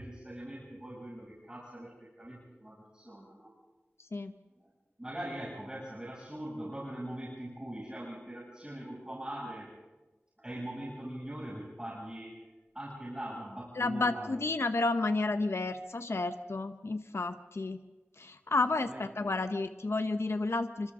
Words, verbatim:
necessariamente poi quello che calza perfettamente sulla persona, no? Sì. Magari ecco, pensa per assurdo, proprio nel momento in cui c'è un'interazione con tua madre, è il momento migliore per fargli anche là una La battuta. battutina però in maniera diversa, certo, infatti. Ah, poi aspetta, guarda, ti, ti voglio dire quell'altro